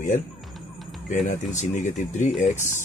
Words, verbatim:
Yan. Kaya natin si negative three x